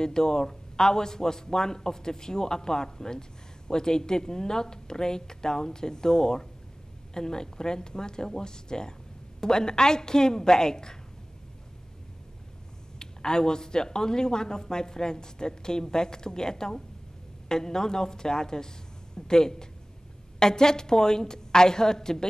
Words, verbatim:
the door. Ours was one of the few apartments where they did not break down the door, and my grandmother was there. When I came back, I was the only one of my friends that came back to ghetto, and none of the others did. At that point, I heard the big